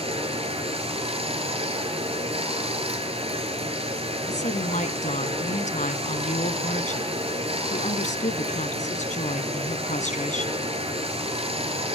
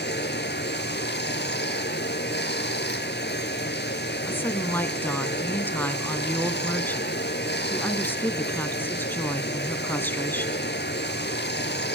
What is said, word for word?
A sudden light dawned meantime on the old merchant. He understood the Countess's joy in her prostration.